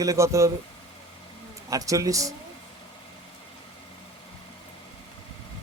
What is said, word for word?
গেলে কত হবে? আটচল্লিশ।